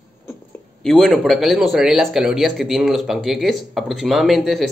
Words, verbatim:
Y bueno, por acá les mostraré las calorías que tienen los panqueques. Aproximadamente se